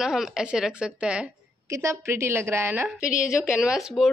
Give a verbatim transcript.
हम ऐसे रख सकते हैं। कितना प्रिटी लग रहा है ना। फिर ये जो कैनवास बोर्ड